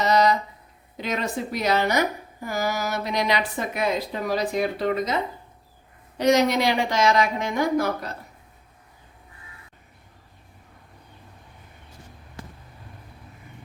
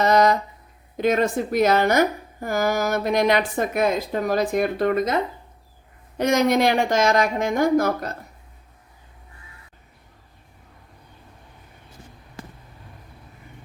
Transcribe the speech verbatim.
ഒരു റെസിപ്പിയാണ്. പിന്നെ നട്ട്സൊക്കെ ഇഷ്ടംപോലെ ചേർത്ത് കൊടുക്കുക. ഇതെങ്ങനെയാണ് തയ്യാറാക്കണമെന്ന് നോക്കാം.